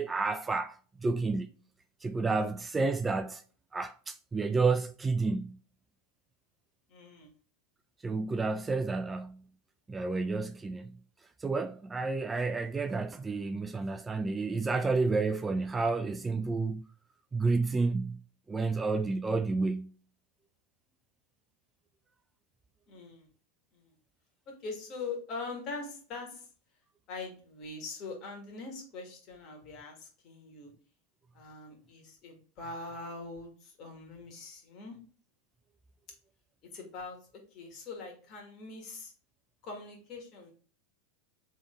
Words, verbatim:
alpha jokingly. She could have sensed that ah, we are just kidding. Mm. She could have said that ah, yeah, we're just kidding. So well, I, I, I get that the misunderstanding. It- It's actually very funny how a simple greeting went all the all the way. Mm. Okay, so um, that's that's by the way. So um, the next question I'll be asking you um is about um let me see. It's about okay. So like, can miscommunication